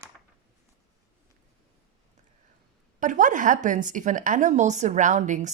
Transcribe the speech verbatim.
But what happens if an animal's surroundings